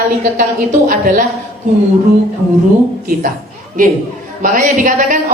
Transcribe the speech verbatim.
Kali kekang itu adalah guru-guru kita. Nggih. Makanya dikatakan